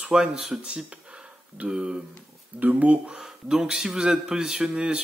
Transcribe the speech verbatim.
soigne ce type de, de mots. Donc si vous êtes positionné